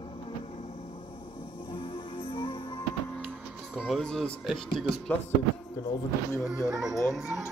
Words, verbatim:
Das Gehäuse ist echt dickes Plastik, genauso dick wie man hier an den Rohren sieht.